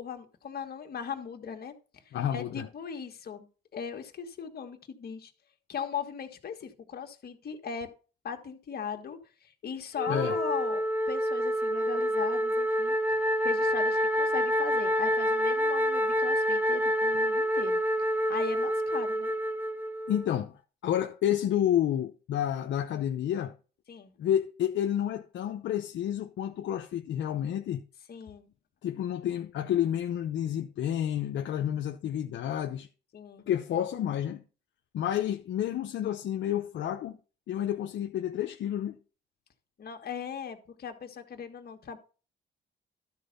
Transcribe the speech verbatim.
Como é o nome? Mahamudra, né? Mahamudra. É tipo isso. É, eu esqueci o nome que diz. Que é um movimento específico. O CrossFit é patenteado e só é. pessoas assim, legalizadas, enfim, registradas que conseguem fazer. Aí faz o mesmo movimento de CrossFit e é tipo no mundo inteiro. Aí é mais caro, né? Então, agora, esse do, da, da academia, Sim. ele não é tão preciso quanto o CrossFit realmente. Sim. Tipo, não tem aquele mesmo desempenho, daquelas mesmas atividades, Sim. porque força mais, né? Mas, mesmo sendo assim, meio fraco, eu ainda consegui perder três quilos, né? Não, é, porque a pessoa querendo ou não tra...